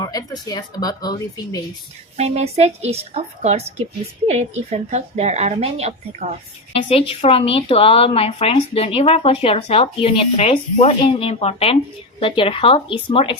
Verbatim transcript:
more enthusiastic about all living days. My message is, of course, keep the spirit even though there are many obstacles. Message from me to all my friends: don't ever push yourself. You need rest. Work is important, but your health is more